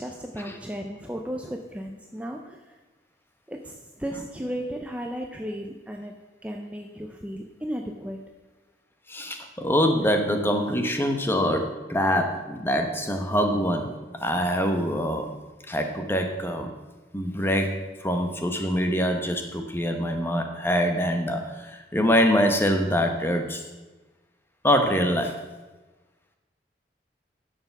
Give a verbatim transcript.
just about sharing photos with friends. Now it's this curated highlight reel and it can make you feel inadequate. Oh, that the completions uh, trap. That's a hug one. I have uh, had to take a break from social media just to clear my mi- head and uh, remind myself that it's not real life.